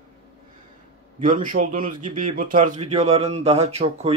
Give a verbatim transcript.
Görmüş olduğunuz gibi bu tarz videoların daha çok